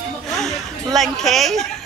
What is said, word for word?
Linky.